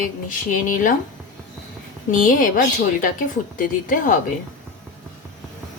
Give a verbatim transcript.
মিশিয়ে নিলাম, নিয়ে এবার ঝোলটাকে ফুটতে দিতে হবে।